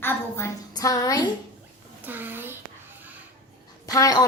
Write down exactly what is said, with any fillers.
avocado. Thai. Thai. Pie on